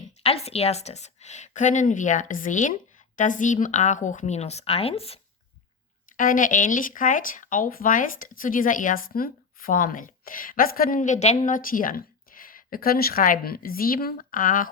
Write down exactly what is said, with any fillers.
Als erstes können wir sehen, dass sieben a hoch minus eins eine Ähnlichkeit aufweist zu dieser ersten Formel. Was können wir denn notieren? Wir können schreiben sieben a